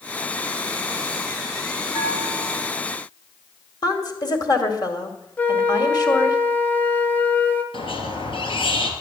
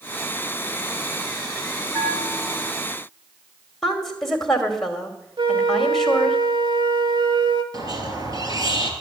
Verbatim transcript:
Hans is a clever fellow, and I am sure